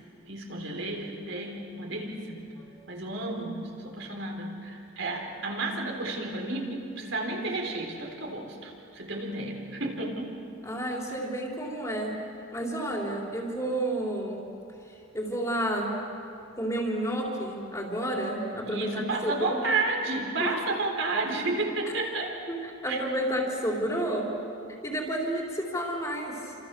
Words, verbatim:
fiz, congelei, friei, uma delícia. Mas eu amo, sou apaixonada. É, a massa da coxinha para mim não precisava nem ter recheio, de tanto que eu gosto, pra você ter uma ideia. Ah, eu sei bem como é. Mas olha, eu vou, eu vou lá comer um nhoque agora. Isso, passa à vontade, passa à vontade. Aproveitar que sobrou e depois a gente se fala mais.